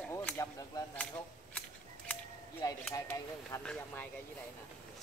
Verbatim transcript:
Ủa dầm được lên nè Rút. Dưới đây được hai cây, Thành nó dầm hai cây dưới đây nè.